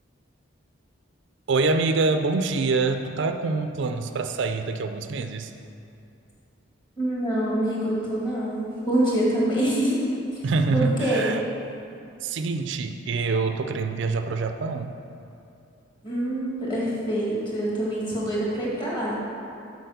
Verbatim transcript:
Oi, amiga, bom dia. Tu tá com planos pra sair daqui a alguns meses? Não, tô não. Bom dia também. Por quê? Seguinte, eu tô querendo viajar pro Japão. Hum, perfeito. Eu também sou doida pra ir pra lá.